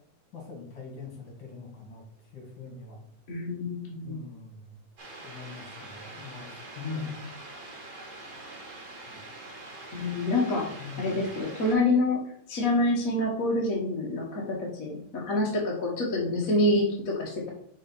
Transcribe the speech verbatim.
まさに体現されてるのかなっていうふうには、うん、思いますね。うん、なんかあれですけど、隣の知らないシンガポール人の方たちの話とかこうちょっと盗み聞きとかしてた